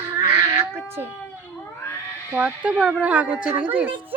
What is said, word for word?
কত বড় বড় হা করছে দেখেছিস?